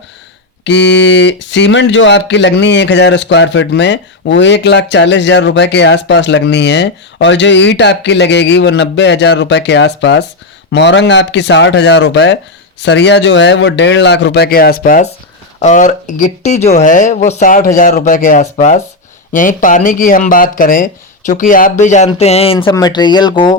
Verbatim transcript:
कि सीमेंट जो आपकी लगनी है एक हज़ार स्क्वायर फीट में वो एक लाख चालीस हज़ार रुपये के आसपास लगनी है, और जो ईंट आपकी लगेगी वो नब्बे हज़ार रुपये के आसपास, मोरंग आपकी साठ हज़ार रुपये, सरिया जो है वो डेढ़ लाख रुपए के आसपास, और गिट्टी जो है वो साठ हज़ार रुपये के आसपास। यहीं पानी की हम बात करें, चूँकि आप भी जानते हैं इन सब मटेरियल को